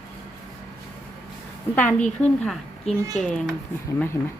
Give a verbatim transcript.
น้ำตาลดีขึ้นค่ะกินแกงเห็นไหมเห็นไหม